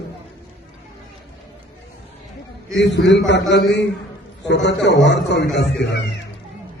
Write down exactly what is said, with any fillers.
की सुनील पाटलांनी स्वतःच्या वारचा विकास केला.